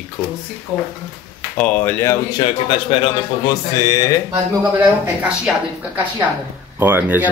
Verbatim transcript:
Doce coco. Olha, o Chuck tá esperando por você. Mas o meu cabelo é cacheado, ele fica cacheado. Olha, minha gente.